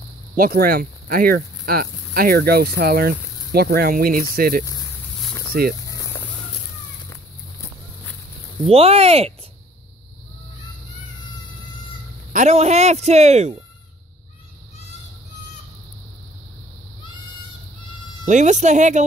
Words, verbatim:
Walk around. I hear, I, I hear a ghost hollering. Walk around. We need to see it. See it. What? I don't have to. Leave us the heck alone.